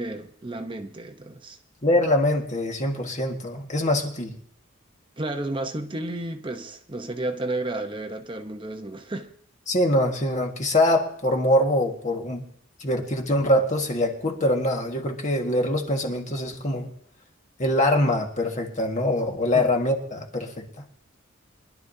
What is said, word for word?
leer la mente de todos. Leer la mente, cien por ciento. Es más útil. Claro, es más útil y pues no sería tan agradable ver a todo el mundo desnudo. Sí, no, sí, no. Quizá por morbo o por un- divertirte un rato sería cool, pero no, yo creo que leer los pensamientos es como el arma perfecta, ¿no? O, o la herramienta perfecta.